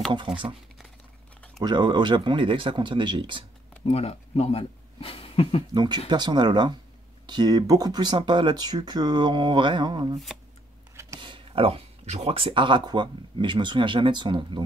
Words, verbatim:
en France. Hein. Au, au, au Japon, les decks, ça contient des G X. Voilà, normal. Donc, Persian Alola, qui est beaucoup plus sympa là-dessus qu'en vrai. Hein. Alors, je crois que c'est Araqua, mais je me souviens jamais de son nom. Donc,